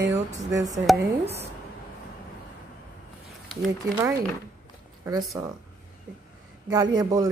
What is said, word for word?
Tem outros desenhos. E aqui vai indo. Olha só. Galinha boleira.